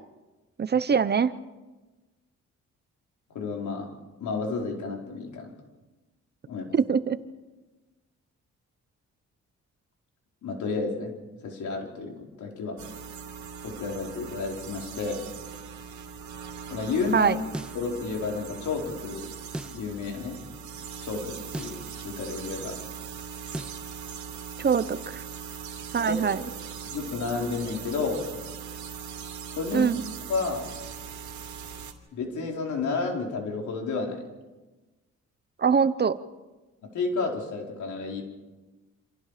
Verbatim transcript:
難しいよね。これはまあ、まあわざわざ行かなくてもいいかなと思います。まあとりあえずね、差しあるということだけはお伝えさせていただきまして、まあ、有名なところといえば、なんか超特有名なね、超特っていう歌でくれば超特はいはいずっと並んでるんだけど、それは別にそんな並んで食べるほどではない。あ、ほんと。テイクアウトしたりとかならいい